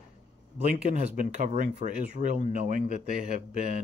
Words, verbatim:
Blinken has been covering for Israel, knowing that they have been